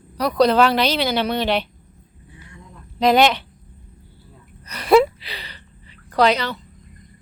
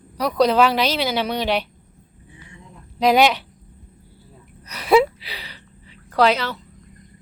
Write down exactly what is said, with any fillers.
โอ้คนระวังได้มันอันน่ะมือได้ได้แล้วคอยเอา